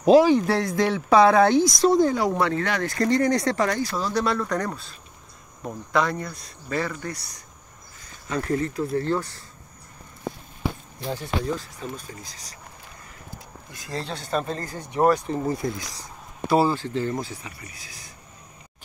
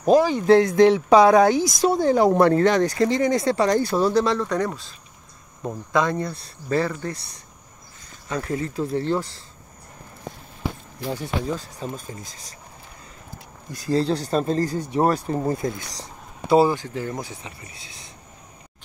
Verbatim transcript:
Hoy desde el paraíso de la humanidad, es que miren este paraíso, ¿dónde más lo tenemos? Montañas verdes, angelitos de Dios. Gracias a Dios estamos felices. Y si ellos están felices, yo estoy muy feliz. Todos debemos estar felices.